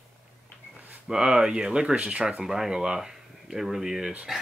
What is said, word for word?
But uh, yeah, licorice is trifling, but I ain't gonna lie, it really is.